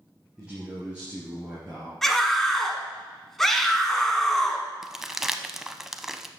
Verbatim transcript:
Did you notice even my pal?